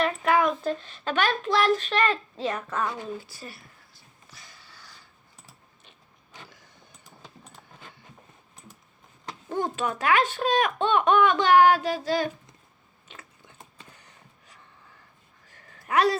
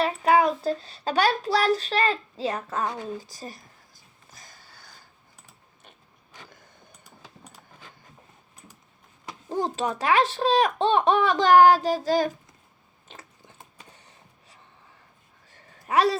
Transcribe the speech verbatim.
аккаунти. Тепер планшетні аккаунти. Ну, то теж о-о-бра-де-де. Але